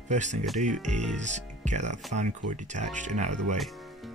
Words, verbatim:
First thing I do is get that fan cord detached and out of the way.